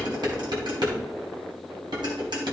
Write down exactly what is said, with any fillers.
(no speech)